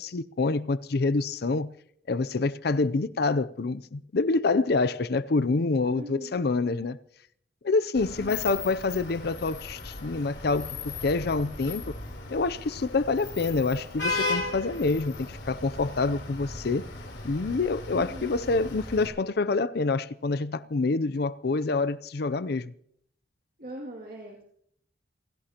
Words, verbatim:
silicone quanto de redução, é, você vai ficar debilitada por um... Debilitada, entre aspas, né? Por um ou duas semanas, né? Mas assim, se vai ser algo que vai fazer bem pra tua autoestima, que é algo que tu quer já há um tempo, eu acho que super vale a pena. Eu acho que você tem que fazer mesmo, tem que ficar confortável com você. E eu, eu acho que você, no fim das contas, vai valer a pena. Eu acho que quando a gente tá com medo de uma coisa, é hora de se jogar mesmo. Aham, é.